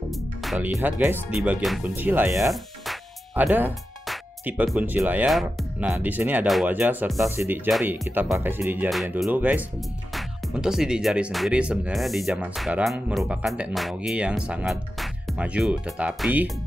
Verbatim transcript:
Kita lihat guys di bagian kunci layar ada tipe kunci layar. Nah, di sini ada wajah serta sidik jari. Kita pakai sidik jarinya dulu guys. Untuk sidik jari sendiri sebenarnya di zaman sekarang merupakan teknologi yang sangat maju, tetapi